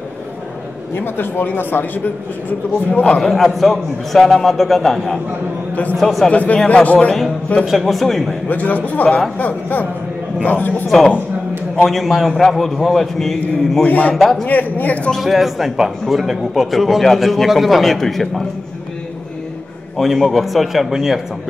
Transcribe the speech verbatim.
Nie ma też woli na sali, żeby, żeby to było filmowane. A, a co sala ma do gadania? To jest, co sala? Nie ma woli, to, to przegłosujmy. Będzie zaraz głosowane. Tak, tak. tak. No. Co? Oni mają prawo odwołać mi mój nie, mandat? Nie, nie chcą, żeby... Przestań pan, kurde, głupoty opowiadać, nie kompromituj się pan. Oni mogą chcąć albo nie chcą.